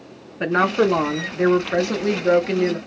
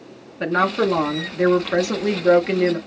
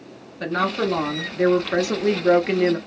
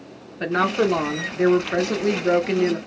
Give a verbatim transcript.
but not for long. They were presently broken in